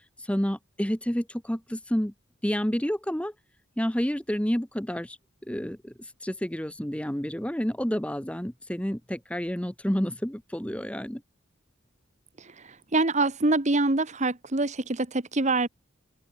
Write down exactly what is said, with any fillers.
sana "Evet, evet, çok haklısın." diyen biri yok ama "Ya, hayırdır, niye bu kadar, ııı, strese giriyorsun?" diyen biri var. Hani, o da bazen senin tekrar yerine oturmana sebep oluyor yani. Yani, aslında bir anda farklı şekilde tepki ver